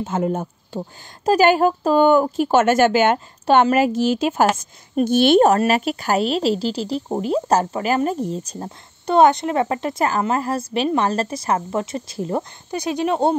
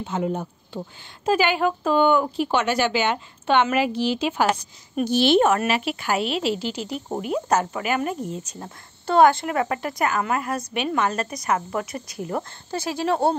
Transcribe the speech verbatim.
ভালো লাগতো। তো যাই হোক, তো কি করা যাবে আর, তো আমরা গিয়েটে ফার্স্ট গিয়েই অর্ণাকে খাইয়ে রেডি টেডি করিয়ে তারপরে আমরা গিয়েছিলাম। তো আসলে ব্যাপারটা হচ্ছে আমার হাজব্যান্ড মালদাতে সাত বছর ছিল, তো সেই জন্য ও